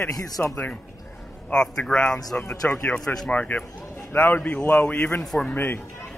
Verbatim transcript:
and eat something off the grounds of the Tokyo Fish Market. That would be low even for me.